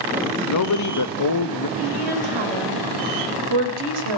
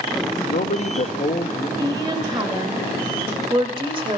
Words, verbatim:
Globally, the whole medium challenge for detailed